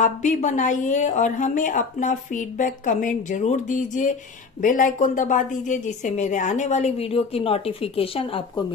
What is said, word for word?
आप भी बनाइए और हमें अपना फीडबैक कमेंट जरूर दीजिए। बेल आइकन दबा दीजिए जिससे मेरे आने वाली वीडियो की नोटिफिकेशन आपको